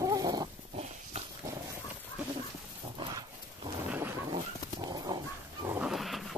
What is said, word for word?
(no speech)